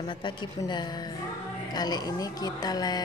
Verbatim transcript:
Selamat pagi Bunda. Kali ini kita